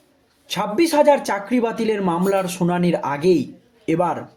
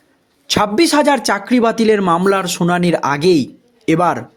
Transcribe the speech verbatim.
ছাব্বিশ হাজার চাকরি বাতিলের মামলার শুনানির আগেই এবার